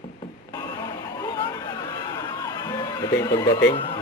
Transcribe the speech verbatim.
Ito yung pagdating.